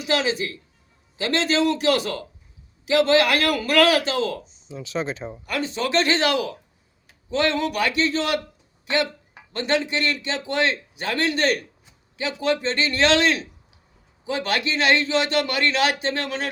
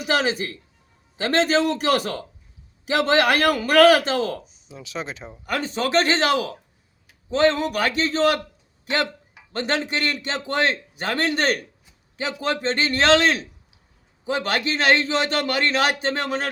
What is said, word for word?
નથી. તમે જેવું કહો છો કે ભાઈ અહીંયા ઉમરાળા આવો અને સોગઠી જ આવો. કોઈ હું ભાગી ગયો કે બંધન કરીને કે કોઈ જામીન દઈને કે કોઈ પેઢી નિહાળીને કોઈ ભાગી નાહી ગયો તો મારી નાચ તમે મને